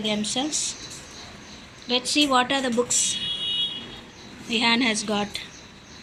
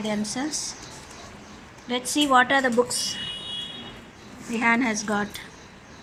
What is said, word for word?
themselves. Let's see what are the books Vihan has got.